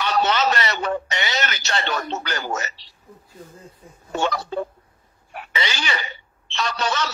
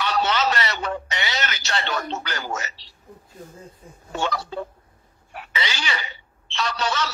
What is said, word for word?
Àgbọ̀n abẹ́ ẹ̀wẹ̀ ẹ̀ recharge on problem wẹ̀. Ẹ̀yin ẹ̀ àgbọ̀n